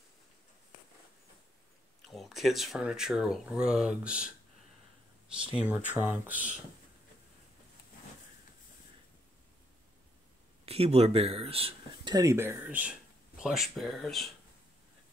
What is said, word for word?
Old kids' furniture, old rugs, steamer trunks, Keebler bears, teddy bears, plush bears,